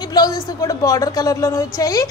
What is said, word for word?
ఈ బ్లౌజెస్ కూడా border colour లోనే వచ్చాయి.